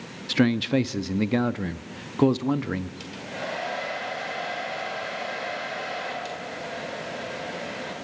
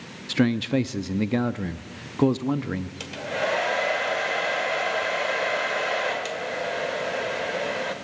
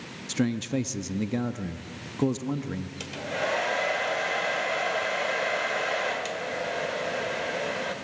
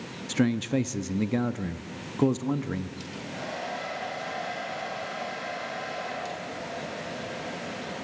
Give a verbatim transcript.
Strange faces in the guardroom caused wondering.